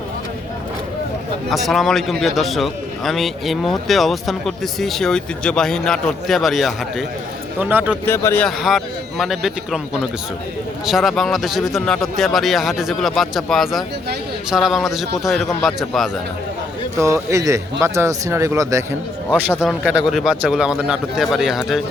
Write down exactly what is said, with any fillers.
আসসালামু আলাইকুম প্রিয় দর্শক, আমি এই মুহূর্তে অবস্থান করতেছি সে ঐতিহ্যবাহী নাটোর তেবাড়িয়া হাটে। তো নাটোর তেবাড়িয়া হাট মানে ব্যতিক্রম কোনো কিছু। সারা বাংলাদেশের ভিতর নাটোর তেবাড়িয়া হাটে যেগুলো বাচ্চা পাওয়া যায়, সারা বাংলাদেশে কোথাও এরকম বাচ্চা পাওয়া যায় না। তো এই যে বাচ্চার সিনারিগুলো দেখেন, অসাধারণ ক্যাটাগরির বাচ্চাগুলো আমাদের নাটোর তেবাড়িয়া হাটে